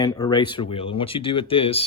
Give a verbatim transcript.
and eraser wheel. And what you do with this